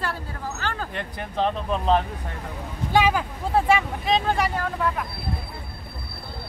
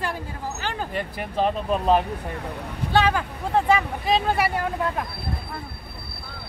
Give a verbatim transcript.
जाने मेरो बाउ आउनु एकछिन जानु पर्ला लाग्यो छैन ल अब उता जाम ट्रेनमा जाने आउनु बाबा